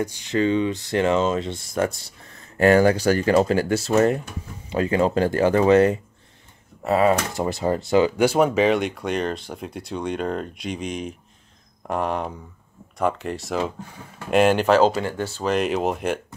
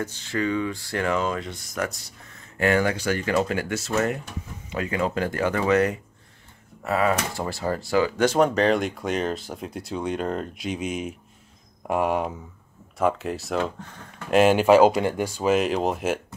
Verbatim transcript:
It's shoes, you know, it's just, that's, and like I said, you can open it this way, or you can open it the other way. Ah, it's always hard. So this one barely clears a fifty-two liter G V um, top case. So, and if I open it this way, it will hit